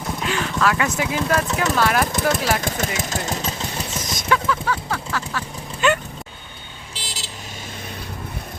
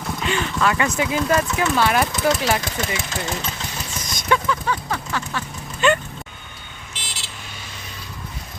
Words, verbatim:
আকাশটা কিন্তু আজকে মারাত্মক লাগছে দেখতে।